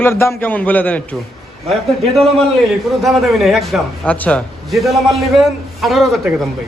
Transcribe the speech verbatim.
এগুলোর দাম কেমন বলে দেন একটু ভাই। আপনি যেটা মাল নিলে কোনো দাম দেবেন না, একদম। আচ্ছা, যেটা মাল নেবেন আঠারো হাজার টাকা দাম ভাই।